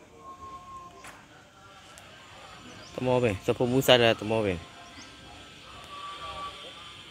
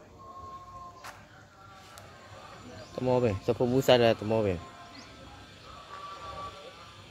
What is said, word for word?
Tamo ben, sa pumusa na tamo ben.